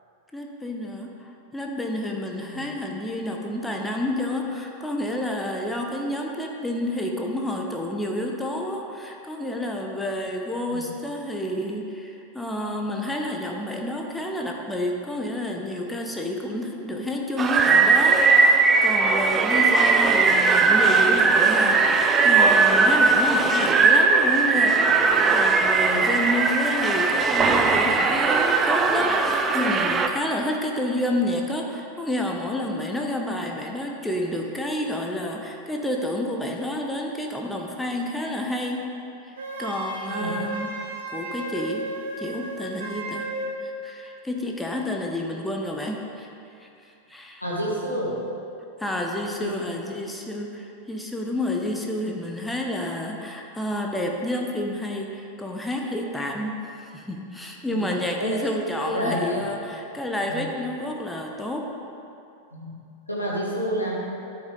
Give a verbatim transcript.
Blackpink hả? Blackpink thì mình thấy hình như là cũng tài năng hết trơn á. Có nghĩa là do cái nhóm Blackpink thì cũng hội tụ nhiều yếu tố á. Có nghĩa là về voice á thì ờ, mình thấy là giọng bạn đó khá là đặc biệt. Có nghĩa là nhiều ca sĩ cũng thích được hát chung với bạn đó. Còn về Lisa thì là những người diễn đạo mà ờ, mấy bạn nó đặc biệt lắm luôn á nha. Còn về Jennie á thì cái âm nhạc tốt lắm. Mình khá là thích cái tư duy âm nhạc á. Có nghĩa là mỗi lần bạn đó ra bài, bạn đó truyền được cái gọi là cái tư tưởng của bạn đó đến cái cộng đồng fan khá là hay. Còn ờ, của cái chị chị Út tên là gì ta? Cái chị cả tên là gì mình quên rồi bạn. À Jisoo. À Jisoo, à Jisoo, Jisoo đúng rồi. Jisoo thì mình thấy là ờ, đẹp với đóng phim hay, còn hát thì tạm. Nhưng mà nhạc Jisoo chọn thì ờ, cái live nó rất là tốt. Cơ mà Jisoo là